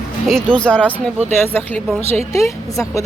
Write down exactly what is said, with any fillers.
Іду зараз, не буду я за хлібом вже йти, заходити.